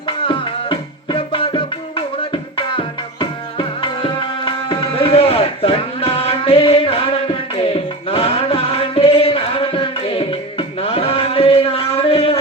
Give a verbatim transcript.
தன்னானே நானே நானே நானே நானே நானே